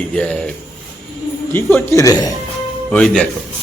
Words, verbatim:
কি করছি রে? ওই দেখো